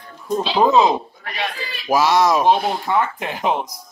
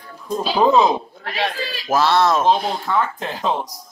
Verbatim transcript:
Ooh, wow. Global cocktails.